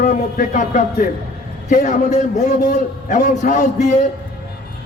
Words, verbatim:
মধ্যে কাপ কাঁপছে। সে আমাদের মনোবল এবং সাহস দিয়ে